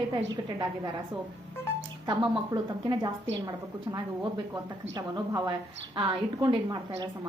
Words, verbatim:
Educated ಆಗಿದ್ದಾರೆ. So ತಮ್ಮ ಮಕ್ಕಳು ತಮಗಿನ ಜಾಸ್ತಿ ಏನು ಮಾಡಬೇಕು, ಚೆನ್ನಾಗಿ ಓದಬೇಕು ಅಂತಕ್ಕಂಥ ಮನೋಭಾವ ಇಟ್ಕೊಂಡು ಏನು ಮಾಡ್ತಾ ಇದ್ದಾರೆ ಸಮಾಜ.